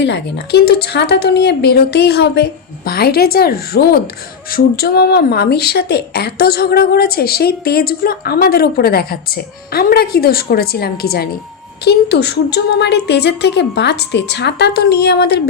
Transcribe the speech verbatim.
লাগে না, কিন্তু ছাতা তো নিয়ে বেরোতেই হবে। বাইরে যা রোদ, সূর্য মামা মামির সাথে এত ঝগড়া করেছে, সেই তেজগুলো আমাদের ওপরে দেখাচ্ছে। আমরা কি দোষ করেছিলাম কি জানি, কিন্তু সূর্য মামার এই তেজের থেকে বাঁচতে ছাতা তো নিয়ে আমাদের